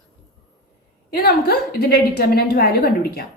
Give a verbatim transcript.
ഇനി നമുക്ക് ഇതിന്റെ ഡിറ്റർമിനന്റ് വാല്യൂ കണ്ടുപിടിക്കാം.